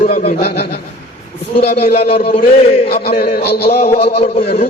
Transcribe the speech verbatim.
সূরা Milan. সূরা মিলানোর পরে আপনি আল্লাহু আকবার করে